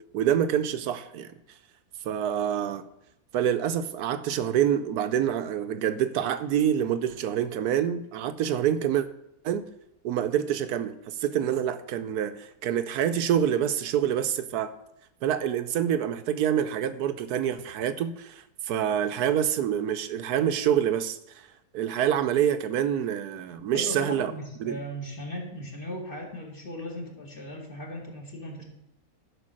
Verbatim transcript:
وده ما كانش صح يعني. ف فللاسف قعدت شهرين، وبعدين ع- جددت عقدي لمده شهرين كمان، قعدت شهرين كمان وما قدرتش اكمل. حسيت ان انا لا، كان كانت حياتي شغل بس شغل بس. ف فلا، الانسان بيبقى محتاج يعمل حاجات برضو تانية في حياته. فالحياة بس م- مش الحياة مش شغل بس، الحياة العملية كمان آه، مش ايوه طبعا، سهلة. بس مش هنت مش هنوب حياتنا للشغل. لازم تبقى شغال في حاجه انت مبسوط وانت